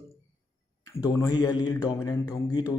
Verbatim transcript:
दोनों ही allele dominant होंगी तो